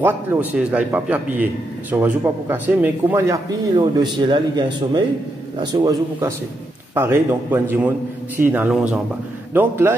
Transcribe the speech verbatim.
Droite là c'est là il pas appuyer. Ce oiseau pas pour casser mais comment il appuie le dossier là il gagne sommeil là ce oiseau pour casser. Pareil donc pour dire si dans l'onze en bas. Donc là